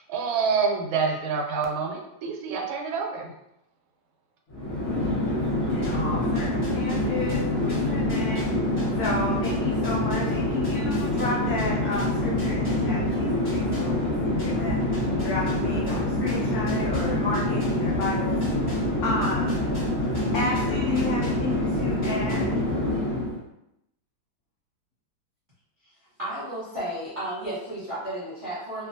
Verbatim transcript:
And that has been our power moment. D C, I turn it over. All circumstances, present. So thank you so much. And can you drop that um, scripture in the chat, please? So we can then throughout the week or screenshot it or mark it in their Bibles. Um, Ashley, do you have anything to add? I will say, um, yes, please drop that in the chat for me.